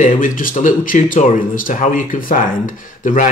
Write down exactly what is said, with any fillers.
with just a little tutorial as to how you can find the right